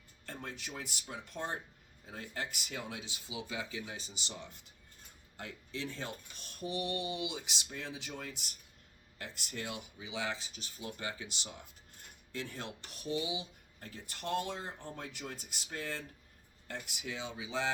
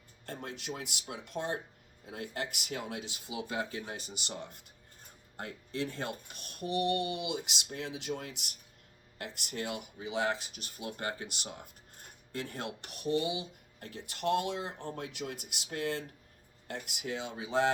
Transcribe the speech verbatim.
and my joints spread apart, and I exhale and I just float back in nice and soft. I inhale, pull, expand the joints. Exhale, relax, just float back in soft. Inhale, pull, I get taller, all my joints expand. Exhale, relax.